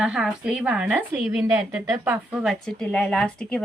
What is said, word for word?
Half sleeve ആണ്. സ്ലീവിന്റെ അറ്റത്ത് puff വച്ചിട്ടില്ല, elastic